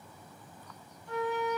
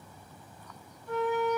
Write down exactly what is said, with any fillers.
(no speech)